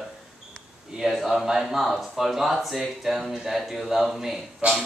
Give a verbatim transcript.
ears or my mouth. For God's sake, tell me that you love me. From